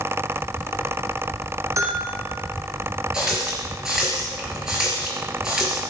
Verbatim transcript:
(no speech)